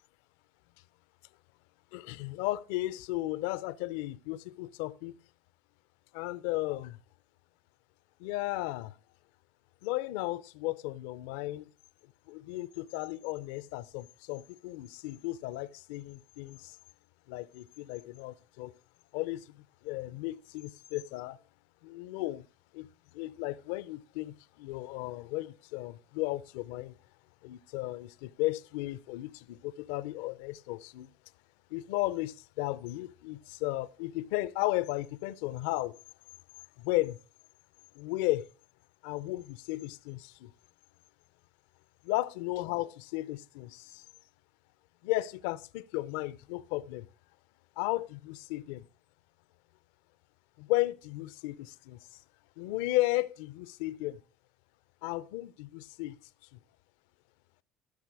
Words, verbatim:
Okay, so that's actually a beautiful topic, and um, yeah, blowing out what's on your mind, being totally honest, as some some people will say, those that like saying things like they feel like they know how to talk, always uh, make things better. No, it, it like when you think your uh, when you uh, blow out your mind, it uh, is the best way for you to be both totally honest also. It's not always that way. It's uh, it depends. However, it depends on how, when, where, and whom you say these things to. You have to know how to say these things. Yes, you can speak your mind, no problem. How do you say them? When do you say these things? Where do you say them? And whom do you say it to?